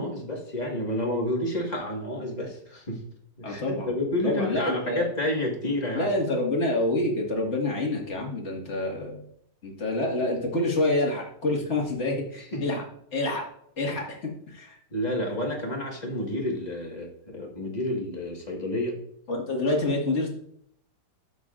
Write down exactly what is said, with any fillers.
ناقص بس يعني ما لو ما بيقوليش الحق على النواقص بس. اه ده طبعا بيقول لي طبعا، لا الحق على انت، حاجات تانية كتيرة لا يعني. انت ربنا يقويك، انت ربنا يعينك يا عم، ده انت، انت لا لا انت كل شويه يلحق، كل خمس دقايق الحق الحق الحق. لا لا، وانا كمان عشان مدير ال- مدير الصيدلية. وانت دلوقتي بقيت مدير